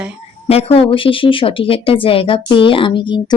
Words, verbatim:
দেখো অবশেষে সঠিক একটা জায়গা পেয়ে আমি কিন্তু